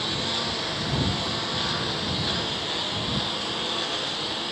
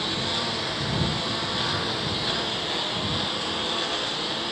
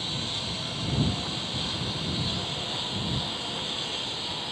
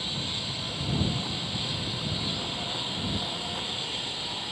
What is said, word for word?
(no speech)